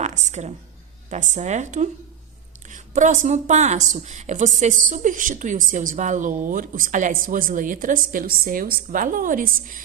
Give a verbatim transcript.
máscara, tá certo? Próximo passo é você substituir os seus valores, aliás, suas letras pelos seus valores.